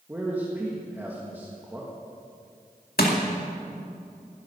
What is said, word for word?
"Where is Pete?" asked Missus Cluck.